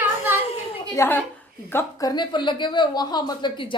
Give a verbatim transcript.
यहाँ गप करने पर लगे हुए, वहाँ मतलब कि